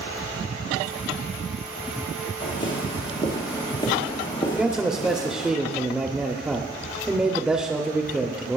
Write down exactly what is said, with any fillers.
We got some asbestos sheeting from the magnetic hut and made the best shelter we could to